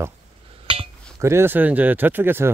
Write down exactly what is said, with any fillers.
그래서 이제 저쪽에서